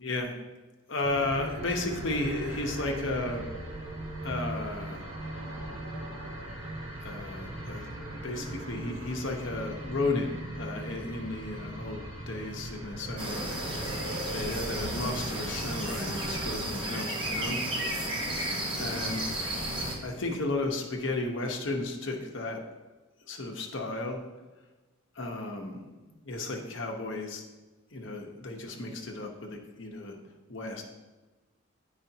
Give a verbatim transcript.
Yeah. Uh, basically, he's like a, uh, uh, uh, basically he, he's like a Ronin uh, in, in the uh, old days in the samurai. They had a master of samurai who was called, you know, and I think a lot of spaghetti westerns took that sort of style. Um, it's like cowboys. You know, they just mixed it up with, a, you know, West